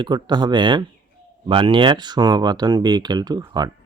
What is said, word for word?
করতে হবে vernier সমাপতন B equal too hot.